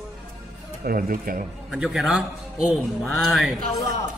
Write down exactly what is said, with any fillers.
Lanjut karo. Lanjut karo. Oh my.